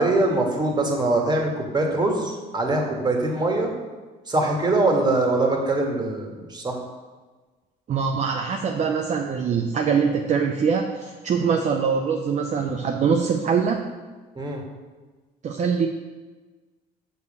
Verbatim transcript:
المفروض مثلا لو هتعمل كوبايه رز عليها كوبايتين ميه، صح كده ولا ولا بتكلم مش صح؟ ما ما على حسب بقى مثلا الحاجه اللي انت بتعمل فيها. شوف مثلا لو الرز مثلا لحد نص الحله، امم تخلي